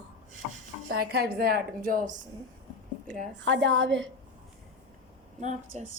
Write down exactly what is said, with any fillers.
Berkay bize yardımcı olsun biraz. Hadi abi. Ne yapacağız